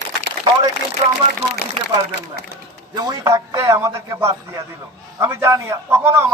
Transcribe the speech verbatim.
পরে কিন্তু আমরা দোষ দিতে পারবেন না যে উনি থাকতে আমাদেরকে বাদ দিয়ে দিল। আমি জানি কখনো